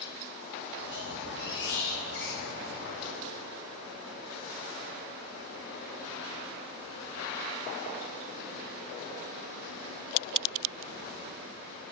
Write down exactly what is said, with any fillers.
(no speech)